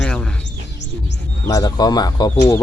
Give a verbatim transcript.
มาจะขอหมากขอผู้